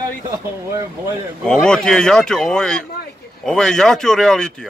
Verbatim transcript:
Ovo ti je jače, ovo je, ovo je jače od realitija.